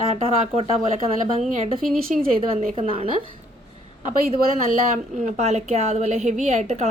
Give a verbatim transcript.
Terracotta പോലെയൊക്കെ നല്ല ഭംഗിയായിട്ട് ഫിനിഷിങ് ചെയ്ത് വന്നേക്കുന്നതാണ്. അപ്പോൾ ഇതുപോലെ നല്ല പാലക്ക അതുപോലെ ഹെവി ആയിട്ട്